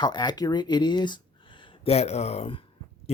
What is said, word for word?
how accurate it is that, um,